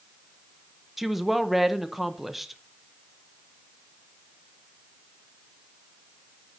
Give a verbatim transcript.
She was well read and accomplished.